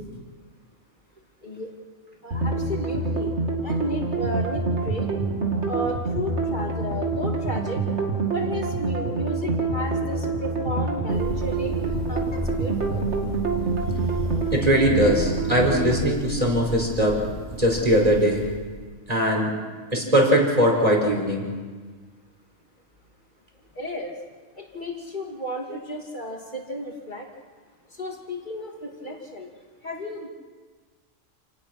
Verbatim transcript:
Ye- uh, Absolutely. And Nick, uh, Nick Drake, uh, through tra- uh, though tragic, but his mu- music has this profound melancholy uh, that's beautiful. It really does. I was listening to some of his stuff just the other day, and it's perfect for quiet evening. It is. It makes you want to just uh, sit and reflect. So, speaking of reflection, have you